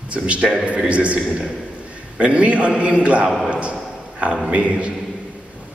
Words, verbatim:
zum Sterben für unsere Sünden. Wenn wir an ihn glauben, haben wir